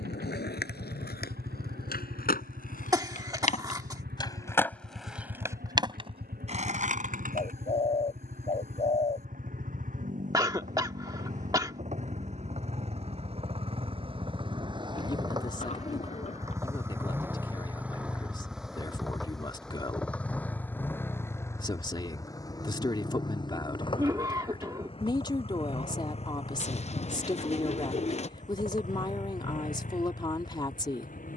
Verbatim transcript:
So saying, the sturdy footman bowed and entered. Major Doyle sat opposite, stiffly erect, with his admiring eyes full upon Patsy.